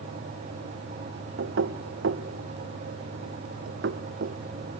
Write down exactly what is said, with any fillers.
(no speech)